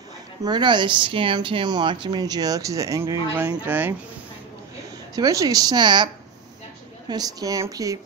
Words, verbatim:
Murdoch, they scammed him, locked him in jail because he's an angry, violent guy. So eventually Snap, trying to scam people.